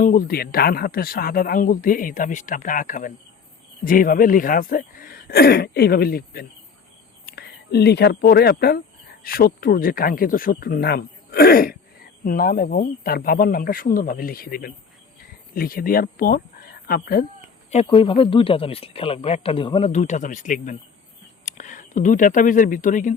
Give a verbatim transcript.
আঙ্গুল দিয়ে ডান হাতের শাহাদাত আঙ্গুল দিয়ে এই তাবিজটা আপনি আঁকাবেন, যেইভাবে লেখা আছে এইভাবে লিখবেন। লিখার পরে আপনার শত্রুর যে কাঙ্ক্ষিত শত্রুর নাম নাম এবং তার বাবার নামটা সুন্দরভাবে লিখে দেবেন। লিখে দেওয়ার পর আপনার একইভাবে দুইটা তাবিজ লেখা লাগবে, একটা দিয়ে হবে না, দুইটা তাবিজ লিখবেন। তো দুইটা তাবিজের ভিতরে কিন্তু